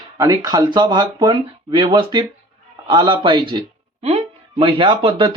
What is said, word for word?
आणि खालचा भाग पण व्यवस्थित आला पाहिजे. मग ह्या पद्धती